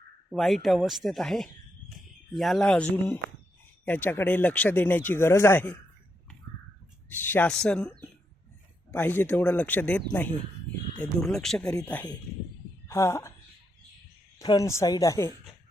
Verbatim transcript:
वाईट अवस्थेत आहे. याला अजून याच्याकडे लक्ष देण्याची गरज आहे. शासन पाहिजे तेवढं लक्ष देत नाही, ते दुर्लक्ष करीत आहे. हा फ्रंट साईड आहे.